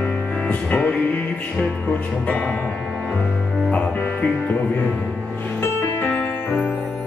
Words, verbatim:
Zhorí všetko, čo mám, a ty to vieš.